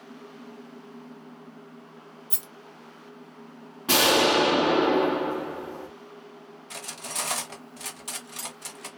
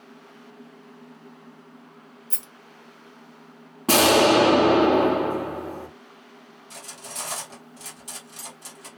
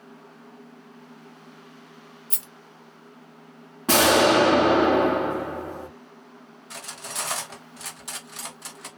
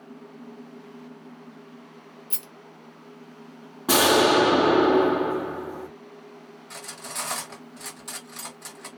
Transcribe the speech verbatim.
(no speech)